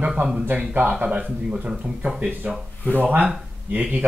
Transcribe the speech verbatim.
완벽한 문장이니까 아까 말씀드린 것처럼 동격되시죠. 그러한 얘기가